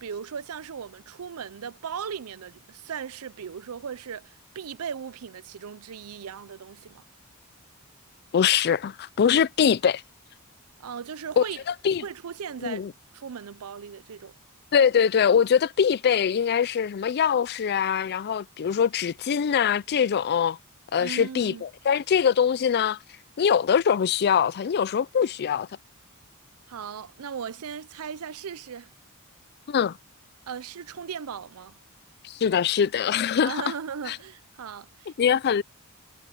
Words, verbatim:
比如说像是我们出门的包里面的，算是比如说会是必备物品的其中之一一样的东西吗？不是，不是必备。哦、呃，就是会必会出现在出门的包里的这种。对对对，我觉得必备应该是什么钥匙啊，然后比如说纸巾呐、这种，呃是必备。嗯，但是这个东西呢，你有的时候需要它，你有时候不需要它。好，那我先猜一下试试。嗯，呃，是充电宝吗？是的，是的，好，你也很